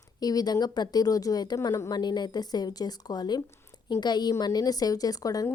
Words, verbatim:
ఈ విధంగా ప్రతిరోజు అయితే మనం మనీని అయితే సేవ్ చేసుకోవాలి. ఇంకా ఈ మనీని సేవ్ చేసుకోవడానికి